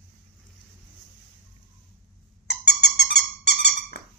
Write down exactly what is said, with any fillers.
(no speech)